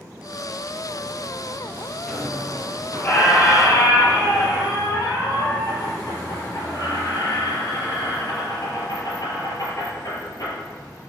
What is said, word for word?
(no speech)